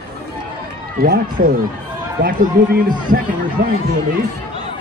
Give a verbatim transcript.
Rockford. Rockford moving into second, you're trying to release.